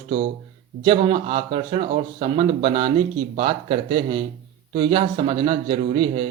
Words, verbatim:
दोस्तों, जब हम आकर्षण और संबंध बनाने की बात करते हैं तो यह समझना जरूरी है